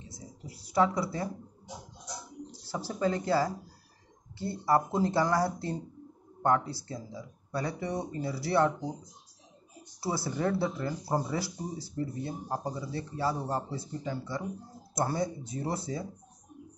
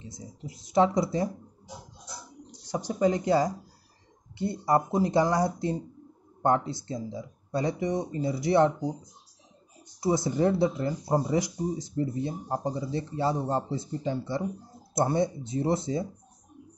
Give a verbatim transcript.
कैसे। तो स्टार्ट करते हैं। सबसे पहले क्या है कि आपको निकालना है तीन पार्ट इसके अंदर। पहले तो energy output to accelerate the train from rest to speed V M. आप अगर देख याद होगा आपको स्पीड टाइम कर्व, तो हमें जीरो से